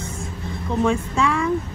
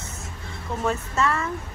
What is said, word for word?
¿Cómo están?